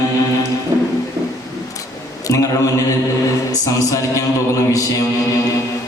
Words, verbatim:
നിങ്ങളുടെ മുന്നിൽ സംസാരിക്കാൻ പോകുന്ന വിഷയം